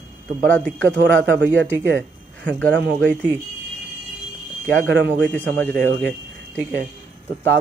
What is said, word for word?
तो बड़ा दिक्कत हो रहा था भैया, ठीक है। गर्म हो गई थी, क्या गर्म हो गई थी समझ रहे होगे, ठीक है। तो